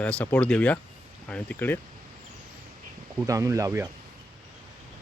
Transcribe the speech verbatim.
Support देऊया आणि तिकडे खूट आणून लावूया.